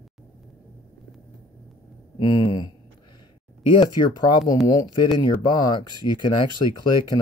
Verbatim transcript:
Mm. If your problem won't fit in your box, you can actually click and